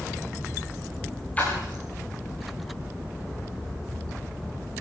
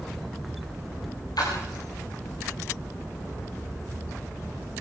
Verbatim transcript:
(no speech)